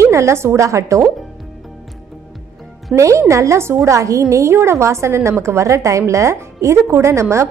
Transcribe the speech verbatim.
நல்லா சூடாகட்டும். நெய் நல்லா சூடாகி நெய்யோட வாசனை நமக்கு வர்ற டைம்ல இது கூட நம்ம